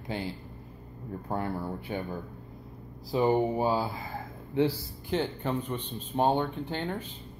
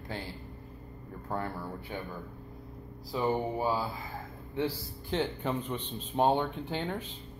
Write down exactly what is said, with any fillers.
paint, your primer, whichever. So uh, this kit comes with some smaller containers,